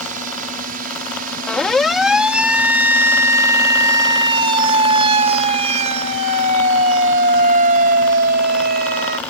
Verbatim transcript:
(no speech)